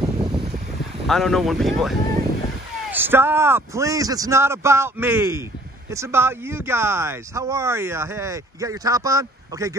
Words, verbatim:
I don't know when people... Stop, please. It's not about me. It's about you guys. How are you? Hey, you got your top on? Okay, good.